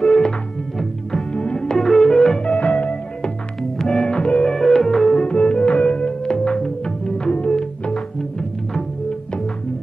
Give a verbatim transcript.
(no speech)